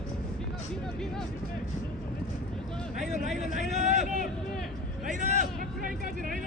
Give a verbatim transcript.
라인업 라인업 라인업 라인업 라인까지 라인업